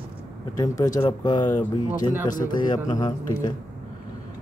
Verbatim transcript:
Temperature आपका अभी change कर सकते हैं अपना। हाँ ठीक है।